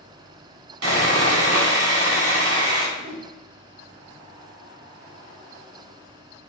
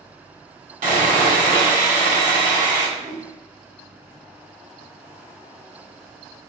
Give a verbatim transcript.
(no speech)